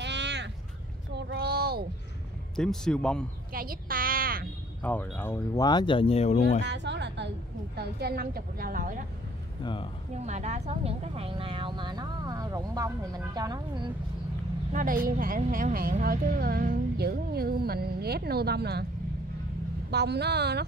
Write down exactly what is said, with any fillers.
à, Soro, tím siêu bông, cà vita. Trời ơi, quá trời nhiều luôn rồi. Đa số là từ từ trên năm mươi một loại đó. À. Nhưng mà đa số những cái hàng nào mà nó rụng bông thì mình cho nó nó đi theo hàng thôi, chứ giữ như mình ghép nuôi bông nè, bông nó nó